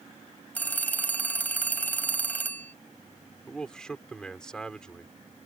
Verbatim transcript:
The wolf shook the man savagely.